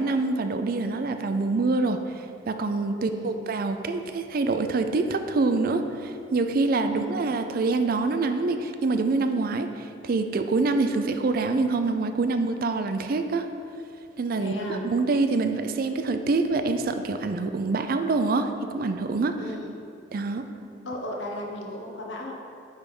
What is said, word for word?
năm và đổ đi là nó là vào mùa mưa rồi, và còn tùy thuộc vào cái, cái thay đổi thời tiết thất thường nữa. Nhiều khi là đúng là thời gian đó nó nắng đi, nhưng mà giống như năm ngoái thì kiểu cuối năm thì thường sẽ khô ráo, nhưng không, năm ngoái cuối năm mưa to là khác á. Nên là yeah. muốn đi thì mình phải xem cái thời tiết, và em sợ kiểu ảnh hưởng bão đồ á thì cũng ảnh hưởng á.